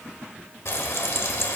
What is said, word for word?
(no speech)